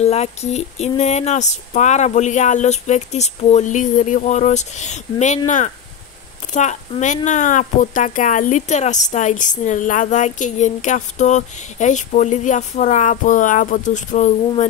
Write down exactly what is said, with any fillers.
μπαλάκι. Είναι ένας πάρα πολύ καλός παίκτης, πολύ γρήγορος, με ένα, θα, με ένα από τα καλύτερα style στην Ελλάδα και γενικά αυτό έχει πολύ διαφορά από, από τους προηγούμενους.